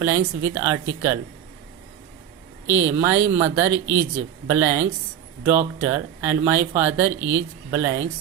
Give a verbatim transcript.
blanks with article. A. My mother is blanks doctor and my father is blanks